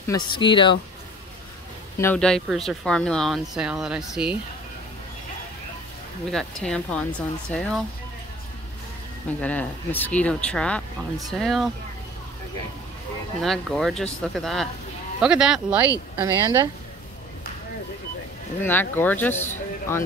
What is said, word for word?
Mosquito. No diapers or formula on sale that I see. We got tampons on sale. We got a mosquito trap on sale. Isn't that gorgeous? Look at that. Look at that light, Amanda. Isn't that gorgeous? On